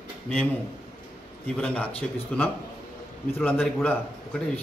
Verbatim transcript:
మేము తీవ్రంగా ఆక్షేపిస్తున్నాం. మిత్రులందరికీ కూడా ఒకటే విషయం